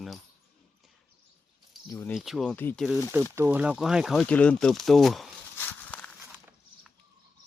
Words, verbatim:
นะอยู่ในช่วงที่เจริญเติบโตเราก็ให้เขาเจริญเติบโต